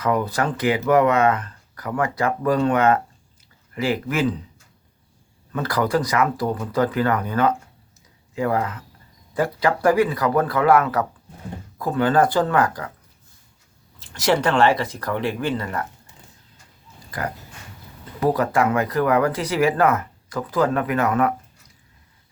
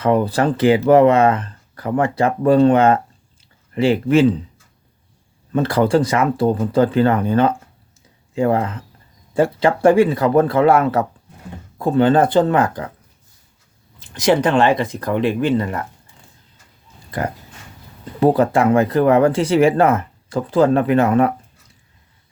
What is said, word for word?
เขาสังเกตว่าว่าเขามาจับเบิ่งว่าเลขวินมันเข้าถึงสามตัวผลตัวพี่น้องนี่เนาะแต่ว่าจับจับตะวินเขาบนเขาล่างกับคุ้มแล้วนะส่วนมากก็เส้นทั้งหลายก็สิเขาเลขวินนั่นล่ะก็ปูก็ตั้งไว้คือว่าวันที่สิบเอ็ดเนาะทบทวนเนาะพี่น้องเนาะ